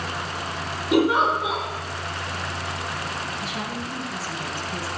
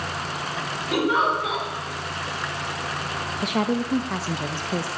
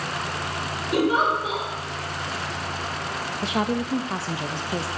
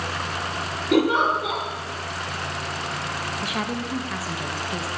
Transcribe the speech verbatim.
The shabby-looking passenger was Kate.